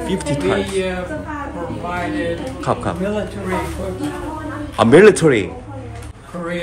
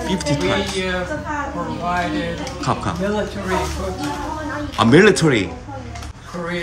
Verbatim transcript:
fifty times. We uh, provided military equipment. A military. Korea.